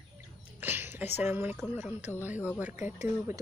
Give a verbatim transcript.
Assalamualaikum warahmatullahi wabarakatuh.